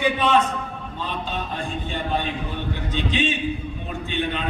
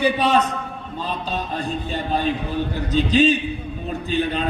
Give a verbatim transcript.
के पास माता अहिल्याबाई होलकर जी की मूर्ति लगाने